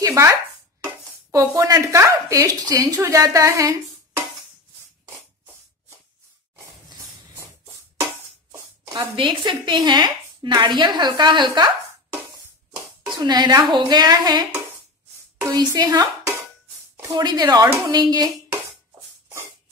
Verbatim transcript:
के बाद कोकोनट का टेस्ट चेंज हो जाता है। आप देख सकते हैं नारियल हल्का हल्का सुनहरा हो गया है, तो इसे हम थोड़ी देर और भूनेंगे।